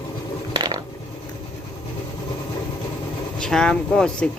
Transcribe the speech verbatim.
ชามก็สึก